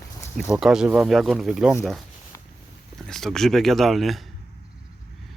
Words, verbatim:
i pokażę wam, jak on wygląda. Jest to grzybek jadalny.